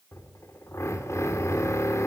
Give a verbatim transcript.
(no speech)